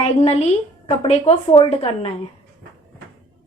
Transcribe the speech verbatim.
Diagonally कपड़े को fold करना है।